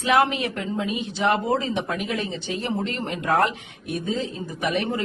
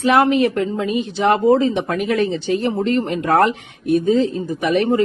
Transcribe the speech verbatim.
இஸ்லாமிய பெண்மணி ஹிஜாபோடு இந்த பணிகளை இங்க செய்ய முடியும் என்றால் இது இந்த தலைமுறை